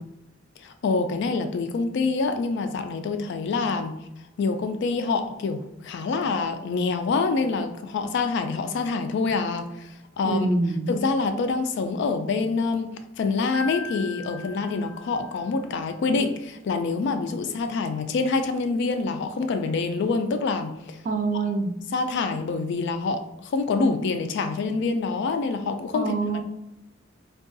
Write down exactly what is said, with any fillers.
Ồ, cái này là tùy công ty á, nhưng mà dạo này tôi thấy là nhiều công ty họ kiểu khá là nghèo á, nên là họ sa thải để họ sa thải thôi à. Ừ. Ờm, Thực ra là tôi đang sống ở bên um, Phần Lan ấy, thì ở Phần Lan thì nó họ có một cái quy định là nếu mà ví dụ sa thải mà trên hai trăm nhân viên là họ không cần phải đền luôn, tức là Ờ, sa thải bởi vì là họ không có đủ tiền để trả cho nhân viên đó nên là họ cũng ờ, không thể.